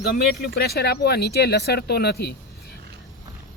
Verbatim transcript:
ગમે એટલું પ્રેશર આપો, આ નીચે લસરતો નથી.